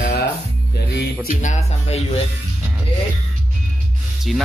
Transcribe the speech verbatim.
Ya, dari Cina sampai U S A.